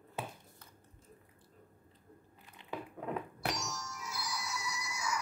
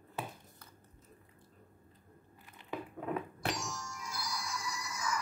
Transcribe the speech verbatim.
(no speech)